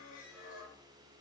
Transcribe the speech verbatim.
(no speech)